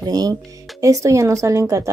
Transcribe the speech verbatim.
Plain. Esto ya no sale en catálogo.